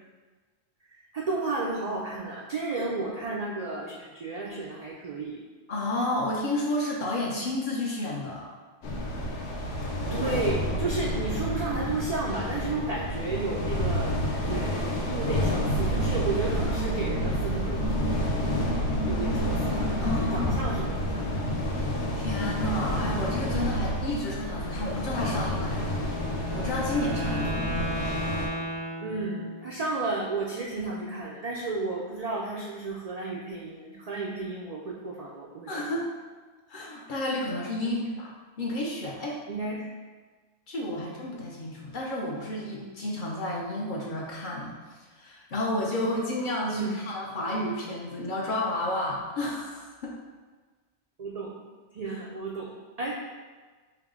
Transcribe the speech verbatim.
它动画是好好看的，真人我看那个选角选的还可以。啊，我听说是导演亲自去选的。对，就是你说不上它多像吧，但是我感觉有那个有点相似，就是我觉得可能是给人的风格有点相似，长相什么的。天呐，哎，我这个真的还一直说想去看，我不知道它上映了，我知道今年上映。嗯，它上了，我其实挺想去看的，但是我不知道它是不是荷兰语配音，荷兰语配音我会破防，我不会。大概率可能是英语吧，你可以选。哎，应该。这个我还真不太清楚，但是我不是一经常在英国这边看，然后我就会尽量去看华语片子，你知道抓娃娃。我懂，天呐，我懂。哎，